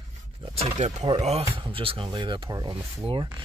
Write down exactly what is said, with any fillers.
I'll take that part off. I'm just gonna lay that part on the floor.